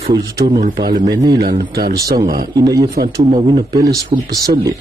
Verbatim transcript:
foi tono le parlemeni la talisanga ina ia fatuma wina peles full pasale